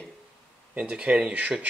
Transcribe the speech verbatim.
indicating you should